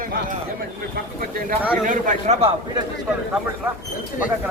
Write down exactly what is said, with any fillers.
పక్కకు వచ్చేయండి.